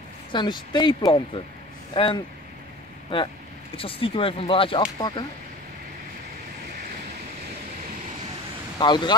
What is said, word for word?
Het zijn dus theeplanten. En nou ja, ik zal stiekem even een blaadje afpakken. Nou,